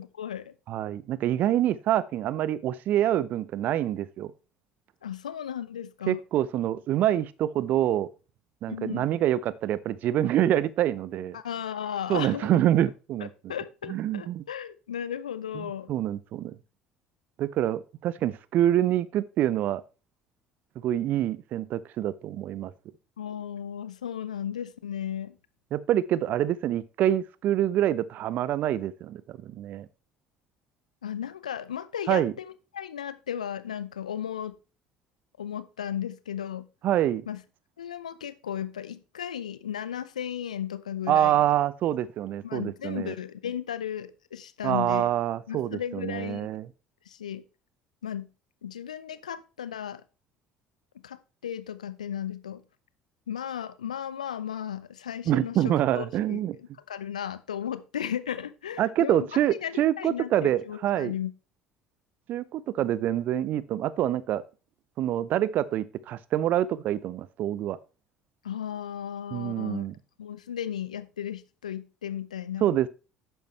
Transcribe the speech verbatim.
ごい。はい。なんか意外にサーフィンあんまり教え合う文化ないんですよ。あ、そうなんですか。結構その上手い人ほどなんか波が良かったらやっぱり自分がやりたいので、あそうなんです、そうなんです、そうなんです。なるほど。そうなんです、そうなんです。だから確かにスクールに行くっていうのはすごいいい選択肢だと思います。ああ、そうなんですね。やっぱりけどあれですよね、一回スクールぐらいだとハマらないですよね、多分ね。あ、なんかまたやってみたいなってはなんか思う、思ったんですけど、はい。まあ、それも結構やっぱいっかいななせんえんとかぐらい、ああ、そうですよね、まそあ、うですよ全ね。部レンタルしたんで、ああ、まあ、そうそですれよぐらいね。し、まあ、自分で買ったら、買ってとかってなると、まあまあまあまあ、最初の初期まあ、投資かかるなと思って、あ、けど、でもまた中、やり中たい古となっかていうで、気持ちははい。あります。中古とかで全然いいと思う。あとはなんか、その、誰かと言って貸してもらうとかがいいと思います、道具は。うああ、ん。もうすでにやってる人と行ってみたいな。そうです。